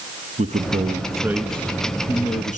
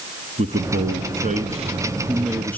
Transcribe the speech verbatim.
with the bold face he made a